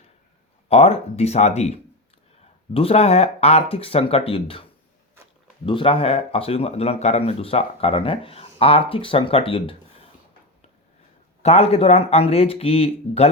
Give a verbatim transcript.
और दिशा दी। दूसरा है आर्थिक संकट युद्ध। दूसरा है असहयोग आंदोलन कारण में दूसरा कारण है आर्थिक संकट युद्ध। काल के दौरान अंग्रेज की गलत